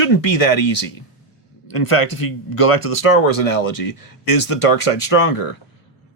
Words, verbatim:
shouldn't be that easy. In fact, if you go back to the Star Wars analogy, is the dark side stronger?